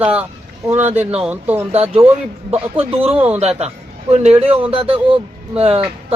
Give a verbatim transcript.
ਦਾ, ਉਹਨਾਂ ਦੇ ਨਹਾਉਣ ਧੋਣ ਦਾ, ਜੋ ਵੀ ਕੋਈ ਦੂਰੋਂ ਆਉਂਦਾ ਤਾਂ ਕੋਈ ਨੇੜੇ ਆਉਂਦਾ ਤੇ ਉਹ